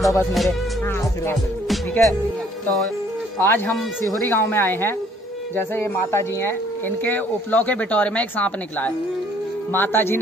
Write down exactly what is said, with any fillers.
बस मेरे आशीर्वाद है। ठीक है, तो आज हम सिहोरी गांव में आए हैं। जैसे ये माता जी हैं, इनके उपलो के बिटोरे में एक सांप निकला है। माता जी